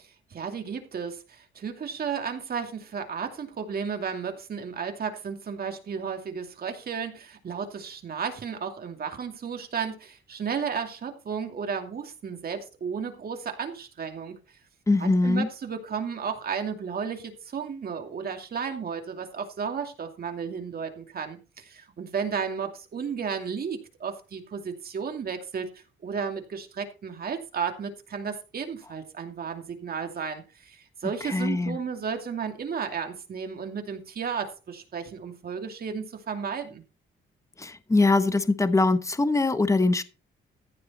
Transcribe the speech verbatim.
Ja, die gibt es. Typische Anzeichen für Atemprobleme beim Möpsen im Alltag sind zum Beispiel häufiges Röcheln, lautes Schnarchen auch im wachen Zustand, schnelle Erschöpfung oder Husten selbst ohne große Anstrengung. Manche Mhm. Möpse bekommen auch eine bläuliche Zunge oder Schleimhäute, was auf Sauerstoffmangel hindeuten kann. Und wenn dein Mops ungern liegt, oft die Position wechselt oder mit gestrecktem Hals atmet, kann das ebenfalls ein Warnsignal sein. Solche Okay. Symptome sollte man immer ernst nehmen und mit dem Tierarzt besprechen, um Folgeschäden zu vermeiden. Ja, also das mit der blauen Zunge oder den